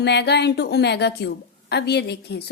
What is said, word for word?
Omega into omega cube. अब ये देखें